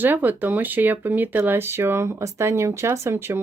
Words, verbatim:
Тому що я помітила, що останнім часом чомусь